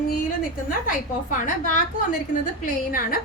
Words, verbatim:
ഭംഗിയിൽ നിൽക്കുന്ന type of ആണ്. ബാക്ക് വന്നിരിക്കുന്നത് പ്ലെയിൻ ആണ്.